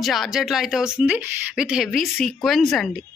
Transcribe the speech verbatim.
జార్జెట్లో అయితే వస్తుంది with heavy sequence అండి.